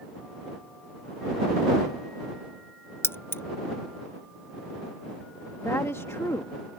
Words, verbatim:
That is true.